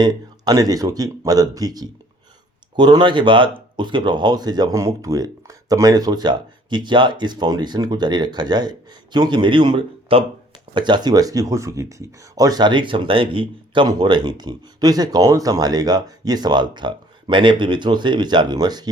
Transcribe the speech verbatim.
अन्य देशों की मदद भी की। कोरोना के बाद उसके प्रभाव से जब हम मुक्त हुए तब मैंने सोचा कि क्या इस फाउंडेशन को जारी रखा जाए, क्योंकि मेरी उम्र तब पचासी वर्ष की हो चुकी थी और शारीरिक क्षमताएं भी कम हो रही थीं, तो इसे कौन संभालेगा, ये सवाल था। मैंने अपने मित्रों से विचार विमर्श किया।